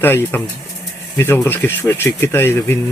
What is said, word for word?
Китаї там вітер трошки швидший, Китай він